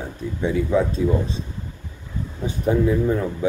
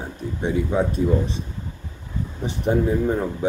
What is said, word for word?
per i fatti vostri, non sta nemmeno bene.